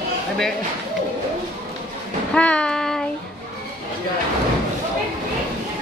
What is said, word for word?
Hai, Be. Hai.